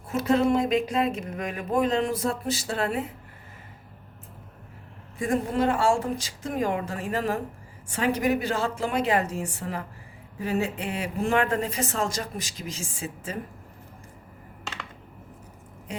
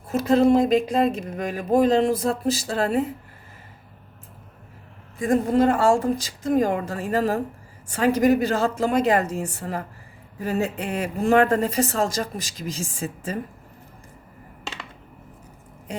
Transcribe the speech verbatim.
kurtarılmayı bekler gibi böyle boylarını uzatmışlar hani. Dedim bunları aldım çıktım ya oradan, inanın. Sanki böyle bir rahatlama geldi insana. Böyle ne, e, bunlar da nefes alacakmış gibi hissettim.